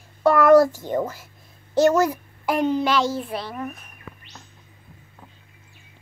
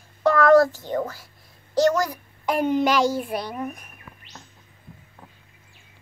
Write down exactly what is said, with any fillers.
all of you. It was amazing.